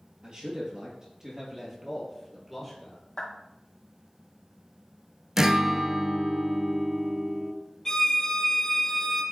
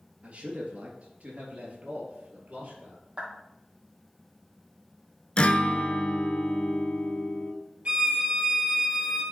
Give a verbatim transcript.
I should have liked to have left off the Ploshka.